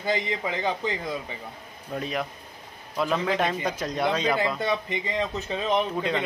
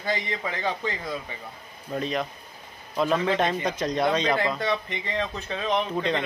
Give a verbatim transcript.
ये पड़ेगा आपको एक हजार रुपए का। बढ़िया, और लंबे टाइम तक चल जाएगा। ये आप फेंकें या कुछ करें और टूटेगा।